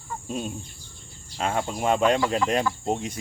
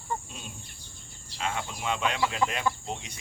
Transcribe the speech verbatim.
Hmm. Ah, pag umaba yan, maganda yan. Pogi